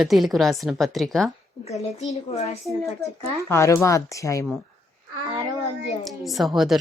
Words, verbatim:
గలతీయులకు రాసిన పత్రిక గలతీయులకు రాసిన పత్రిక ఆరవ అధ్యాయము ఆరవ అధ్యాయము సహోదరు